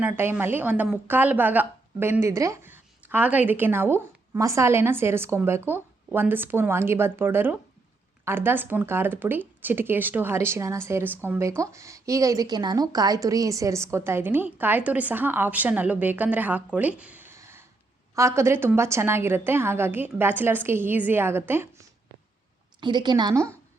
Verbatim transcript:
ಟೈಮಲ್ಲಿ ಒಂದು ಮುಕ್ಕಾಲು ಭಾಗ ಬೆಂದಿದ್ರೆ ಆಗ ಇದಕ್ಕೆ ನಾವು ಮಸಾಲೆನ ಸೇರಿಸ್ಕೊಬೇಕು. ಒಂದು ಸ್ಪೂನ್ ವಾಂಗಿಬಾತ್ ಪೌಡರು, ಅರ್ಧ ಸ್ಪೂನ್ ಖಾರದ ಪುಡಿ, ಚಿಟಿಕೆಯಷ್ಟು ಅರಿಶಿಣನ ಸೇರಿಸ್ಕೊಬೇಕು. ಈಗ ಇದಕ್ಕೆ ನಾನು ಕಾಯಿ ತುರಿ ಸೇರಿಸ್ಕೊತಾ ಇದ್ದೀನಿ. ಕಾಯಿ ತುರಿ ಸಹ ಆಪ್ಷನಲ್ಲು, ಬೇಕಂದರೆ ಹಾಕ್ಕೊಳ್ಳಿ, ಹಾಕಿದ್ರೆ ತುಂಬ ಚೆನ್ನಾಗಿರುತ್ತೆ. ಹಾಗಾಗಿ ಬ್ಯಾಚುಲರ್ಸ್ಗೆ ಈಸಿ ಆಗುತ್ತೆ. ಇದಕ್ಕೆ ನಾನು